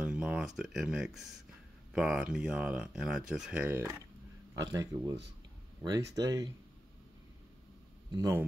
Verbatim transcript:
Mazda M X five Miata, and I just had, I think it was race day. No,